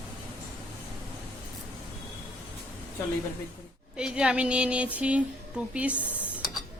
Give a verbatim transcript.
চলো এবার বের করি। এই যে আমি নিয়ে নিয়েছি টু পিস